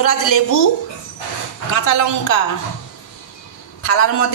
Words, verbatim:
রাজ লেবু কাঁচা লঙ্কা থালার মধ্যে